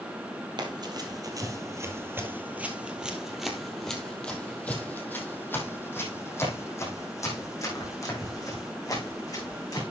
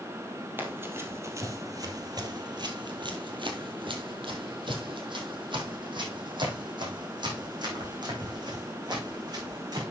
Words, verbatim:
(no speech)